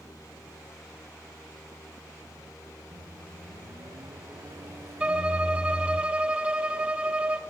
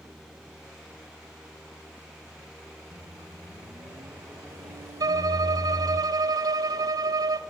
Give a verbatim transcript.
(no speech)